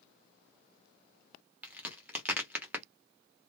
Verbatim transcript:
(no speech)